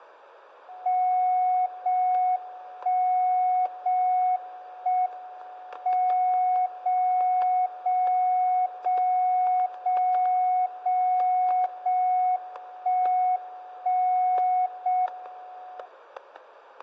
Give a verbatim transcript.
(no speech)